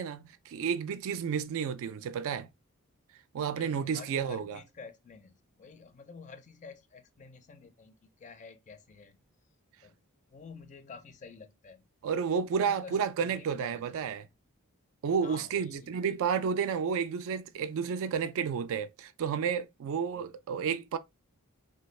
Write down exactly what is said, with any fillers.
है ना कि एक भी चीज मिस नहीं होती उनसे, पता है? वो आपने नोटिस हर किया हर होगा। चीज का एक्सप्लेनेशन वही, मतलब वो हर चीज का एक्सप्लेनेशन देते हैं कि क्या है कैसे है। सब वो मुझे काफी सही लगता है। और वो पूरा उनका पूरा कनेक्ट स्टोरी होता है, पता है? वो हाँ उसके वही जितने वही। भी पार्ट होते हैं ना, वो एक दूसरे एक दूसरे से कनेक्टेड होते हैं। तो हमें वो एक